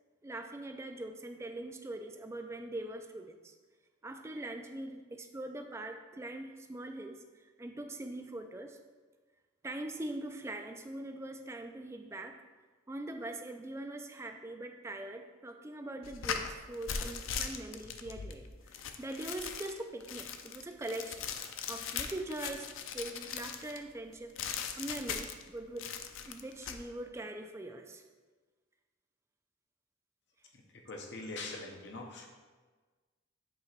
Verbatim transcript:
laughing at our jokes and telling stories about when they were students. After lunch, we explored the park, climbed small hills, and took silly photos. Time seemed to fly, and soon it was time to head back. On the bus, everyone was happy but tired, talking about the games, food, and fun memories we had made. That day was just a picnic. It was a collection of little joys, filled with laughter and friendship, a memory which we would carry for years. It was really excellent, you know.